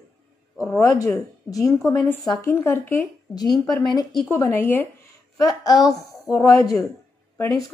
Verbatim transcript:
रज, जीम को मैंने साकिन करके जीम पर मैंने ई को बनाई है। फ़अख़रज, पढ़े इसको।